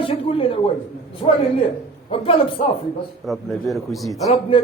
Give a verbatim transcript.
تقول لي العوايد سؤال لله، قلب صافي بس ربنا يبارك ويزيد. ربنا